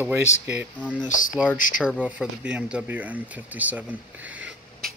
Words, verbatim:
The wastegate on this large turbo for the B M W M fifty-seven.